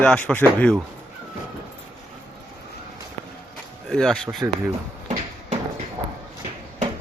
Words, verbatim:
আশপাশের ভিউ, এই আশপাশের ভিউ